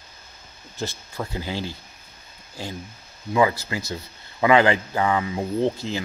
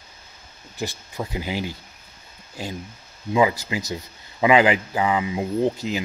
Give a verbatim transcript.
just freaking handy and not expensive. I know they um, Milwaukee and